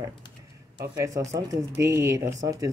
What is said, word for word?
Okay, so something's dead or something's